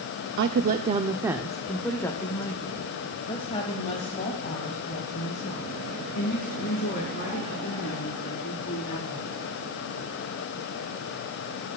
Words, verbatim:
I could let down the fence and put it up behind you. Let's have a nice small party just inside. And you can enjoy right at the end of the